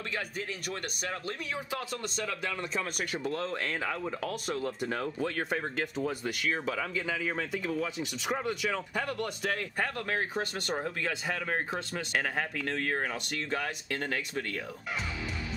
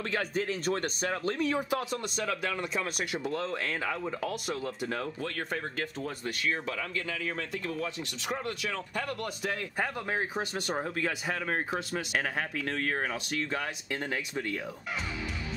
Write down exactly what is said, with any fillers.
Hope you guys did enjoy the setup. Leave me your thoughts on the setup down in the comment section below, and I would also love to know what your favorite gift was this year. But I'm getting out of here, man. Thank you for watching. Subscribe to the channel. Have a blessed day. Have a Merry Christmas, or I hope you guys had a Merry Christmas and a Happy New Year, and I'll see you guys in the next video.